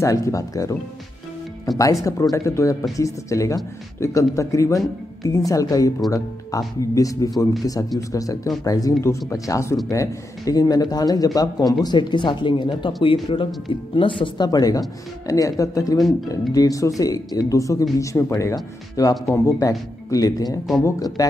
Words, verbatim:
साल की बात कर रहा हूँ, बाईस का प्रोडक्ट है, दो हज़ार पच्चीस तक चलेगा। तो एक तकरीबन तीन साल का ये प्रोडक्ट आप बेस्ट बिफोर के साथ यूज़ कर सकते हो। और प्राइसिंग दो सौ पचास रुपये है, लेकिन मैंने कहा ना जब आप कॉम्बो सेट के साथ लेंगे ना तो आपको ये प्रोडक्ट इतना सस्ता पड़ेगा, यानी तकरीबन डेढ़ सौ से दो सौ के बीच में पड़ेगा जब आप कॉम्बो पैक लेते हैं। Combo pack